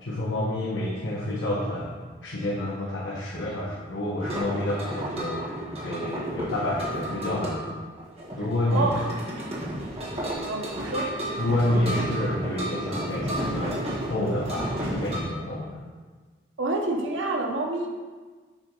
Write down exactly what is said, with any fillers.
据说猫咪每天睡觉的时间当中大概十个小时。如果我是猫咪的话，对，有大半时间睡觉。如果你如果你是有一些想飞行的动物的话，你可以运动的。我还挺惊讶的，猫咪